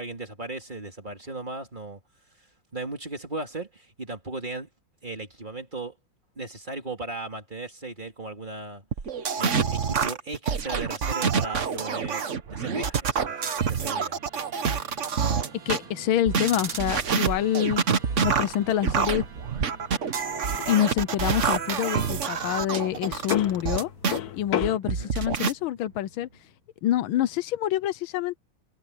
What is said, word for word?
alguien desaparece, desapareció nomás, no, no hay mucho que se pueda hacer y tampoco tenían el equipamiento necesario como para mantenerse y tener como alguna eh, equipo extra de reserva para poder servir. Es que ese es el tema, o sea, igual representa la serie y nos enteramos al tiro de que el papá de Esun murió y murió precisamente en eso porque al parecer, no, no sé si murió precisamente